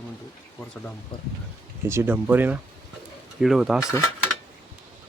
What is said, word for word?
म्हणतो वरचा डंपर, याची डंपर आहे ना इकडं होतं असं